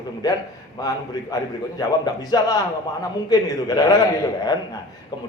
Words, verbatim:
Kemudian hari berikutnya jawab nggak bisa lah, mana mungkin gitu, kadang-kadang kan gitu kan. Nah, kemudian